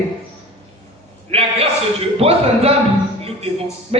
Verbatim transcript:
La grâce de Dieu nous dévance.